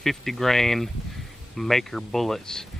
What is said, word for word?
fifty grain Maker bullets.